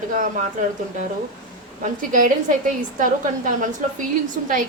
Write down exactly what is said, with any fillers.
మాట్లాడుతుంటారు, మంచి గైడెన్స్ అయితే ఇస్తారు. కానీ తన మనసులో ఫీలింగ్స్ ఉంటాయి